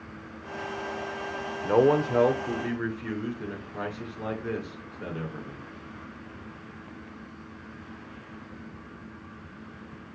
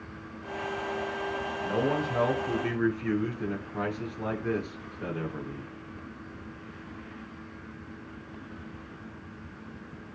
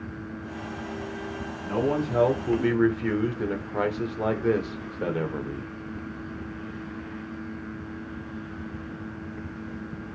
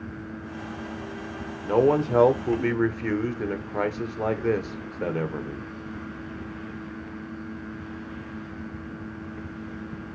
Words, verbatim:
"No one's help will be refused in a crisis like this," said Everly.